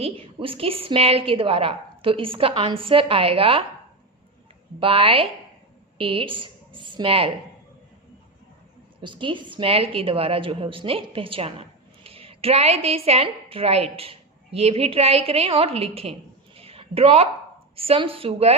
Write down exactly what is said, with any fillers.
उसकी स्मेल के द्वारा। तो इसका आंसर आएगा बाय इट्स स्मेल, उसकी स्मेल के द्वारा जो है उसने पहचाना। ट्राई दिस एंड राइट, ये भी ट्राई करें और लिखें। ड्रॉप सम शुगर